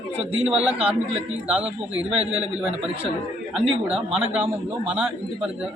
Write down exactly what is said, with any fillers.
so దీనివల్ల కార్మికులకి దాదాపు ఒక ఇరవై ఐదు వేల విలువైన పరీక్షలు అన్నీ కూడా మన గ్రామంలో మన ఇంటి పరిధి